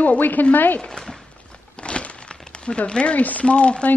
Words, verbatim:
what we can make with a very small thing.